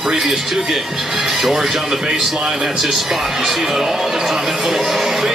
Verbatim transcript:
Previous two games. George on the baseline. That's his spot. You see that all the time. That little